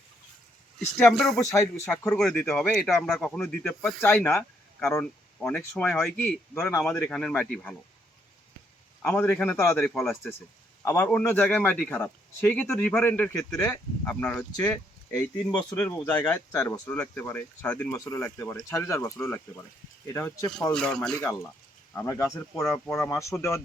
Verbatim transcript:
স্ট্যাম্পের উপর স্বাক্ষর করে দিতে হবে, এটা আমরা কখনো দিতে চাই না। কারণ অনেক সময় হয় কি, ধরেন আমাদের এখানের মাটি ভালো, আমাদের এখানে তাড়াতাড়ি ফল আসতেছে, আবার অন্য জায়গায় মাটি খারাপ, সেই ক্ষেত্রে রিফারেন্টের ক্ষেত্রে আপনার হচ্ছে এই তিন বছরের জায়গায় চার বছরও লাগতে পারে, সাড়ে তিন বছরও লাগতে পারে, সাড়ে চার বছরও লাগতে পারে। এটা হচ্ছে ফল দেওয়ার মালিক আল্লাহ। আমরা গাছের পরামর্শ দেওয়ার